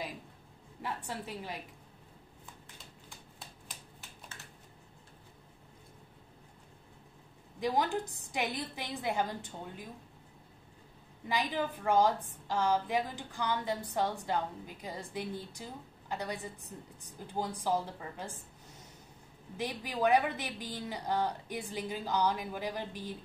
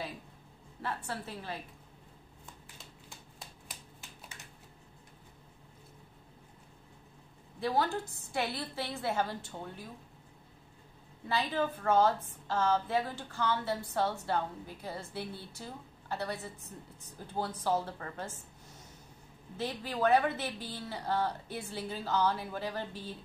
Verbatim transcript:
not something like they want to tell you things they haven't told you. Knight of Rods, uh, they are going to calm themselves down because they need to. Otherwise, it's, it's it won't solve the purpose. They be whatever they've been uh, is lingering on, and whatever be